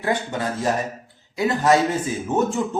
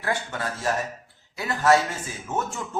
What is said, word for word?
Trust बना दिया है। इन हाईवे से रोज जो